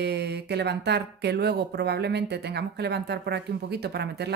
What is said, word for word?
que levantar, que luego probablemente tengamos que levantar por aquí un poquito para meter la